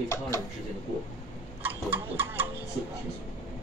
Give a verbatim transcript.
对他人之间的过错，混混自不清楚。